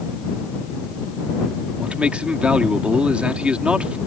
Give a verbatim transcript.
What makes him valuable is that he is not